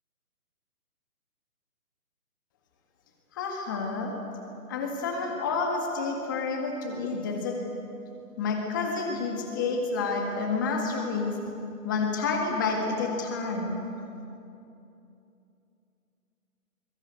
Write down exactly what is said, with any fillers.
Haha, and someone always take forever to eat dessert. My cousin eats cakes like a masterpiece, one tiny bite at a time.